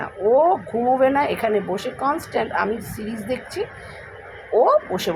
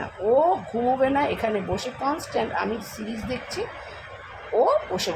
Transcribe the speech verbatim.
ও ঘুমোবে না, এখানে বসে কনস্ট্যান্ট আমি সিরিজ দেখছি, ও বসে